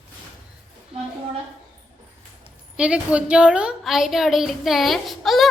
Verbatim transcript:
എനിക്ക് കുഞ്ഞോളും അതിൻ്റെ അവിടെ ഇരുന്നേ. അല്ല